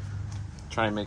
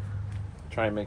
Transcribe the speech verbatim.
Try and make